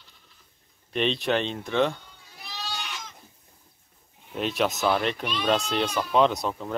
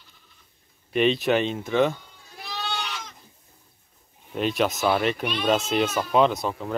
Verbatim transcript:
Pe aici intră. Pe aici sare când vrea să iasă afară sau când vrea